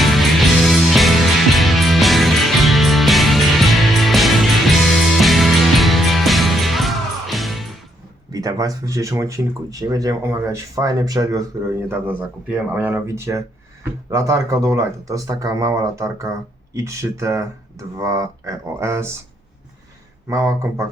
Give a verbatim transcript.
Witam Państwa w dzisiejszym odcinku. Dzisiaj będziemy omawiać fajny przedmiot, który niedawno zakupiłem, a mianowicie latarka od Olighta. To jest taka mała latarka i trzy T dwa E O S. Mała, kompaktna.